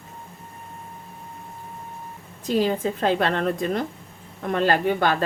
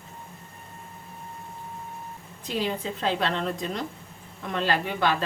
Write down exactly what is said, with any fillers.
চিংড়ি মাছের ফ্রাই বানানোর জন্য আমার লাগবে বাদাম,